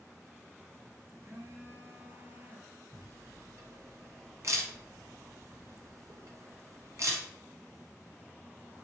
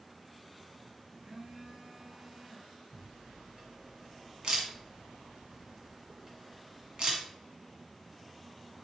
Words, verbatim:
(no speech)